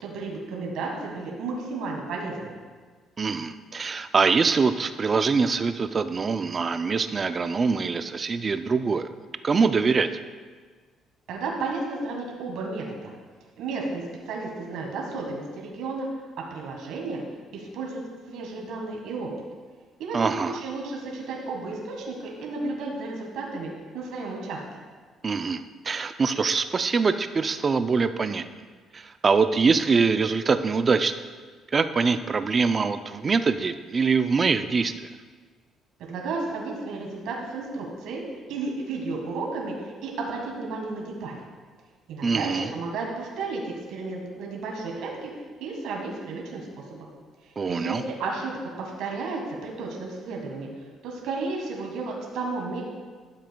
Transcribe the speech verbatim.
чтобы рекомендации были максимально полезными. Мгм. А если вот в приложении советуют одно, а местные агрономы или соседи другое, вот кому доверять? Тогда полезно сравнить оба метода. Местные специалисты знают особенности региона, а приложения используют свежие данные и опыт. И в этом Ага. случае лучше сочетать оба источника и наблюдать за результатами на своем участке. Мгм. Ну что ж, спасибо, теперь стало более понятно. А вот если результат неудачный, как понять, проблема вот в методе или в моих действиях? Предлагаю сравнить свои результаты с инструкцией или видеоуроками и обратить внимание на детали. Иногда еще Мгм. помогает повторить эксперимент на небольшой клетке и сравнить с привычным способом. Понял. Если ошибка повторяется при точном исследовании, то, скорее всего, дело в самом методе.